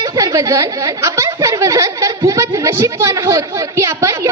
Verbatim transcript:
सर्वजण आपण सर्वजण तर खूपच नशीबवान आहोत की आपण